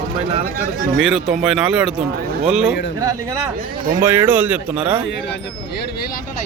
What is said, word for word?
మీరు తొంభై నాలుగు అడుగుతున్నారు, వాళ్ళు తొంభై ఏడు వాళ్ళు చెప్తున్నారా?